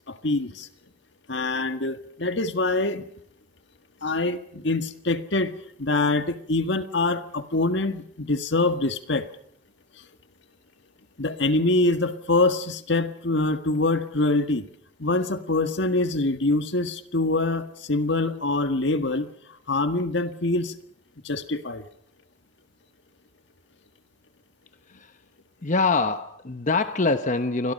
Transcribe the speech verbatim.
appeals, and that is why I instructed that even our opponent deserve respect. The enemy is the first step uh, toward cruelty. Once a person is reduced to a symbol or label, harming them feels justified. Yeah, that lesson, you know